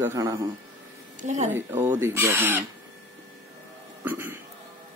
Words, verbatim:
खाना हूँ, ओ दिख गया खाना।